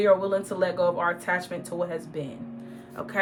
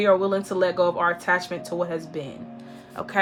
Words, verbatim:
We are willing to let go of our attachment to what has been. Okay.